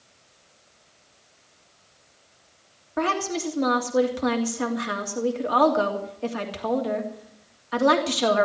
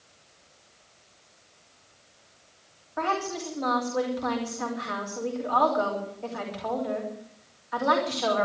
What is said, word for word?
Perhaps Missus Moss would have planned somehow so we could all go, if I'd told her. I'd like to show her